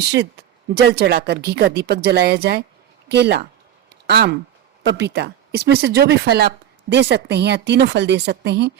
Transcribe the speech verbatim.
मिश्रित जल चढ़ाकर घी का दीपक जलाया जाए। केला, आम, पपीता, इसमें से जो भी फल आप दे सकते हैं या तीनों फल दे सकते हैं,